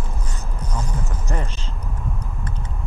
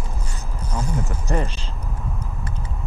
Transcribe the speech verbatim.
I don't think it's a fish.